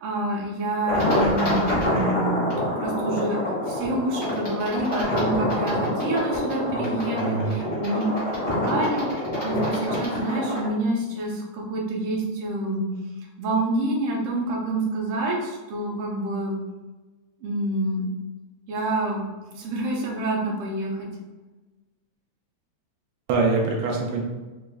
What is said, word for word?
А, я, м, просто уже все уши проговорила о том, как я хотела сюда переехать, и мне помогали. И вот сейчас, знаешь, у меня сейчас какое-то есть, э, волнение о том, как им сказать, что как бы, м, я собираюсь обратно поехать. Да, я прекрасно пони